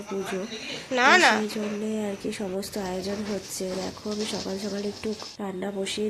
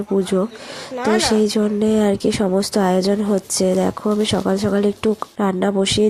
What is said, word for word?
পুজো, তো সেই জন্যে আর কি সমস্ত আয়োজন হচ্ছে। দেখো আমি সকাল সকাল একটু রান্না বসিয়ে